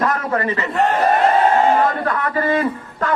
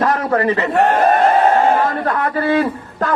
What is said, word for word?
ধারণ করে নেবেন। হাজিরিন।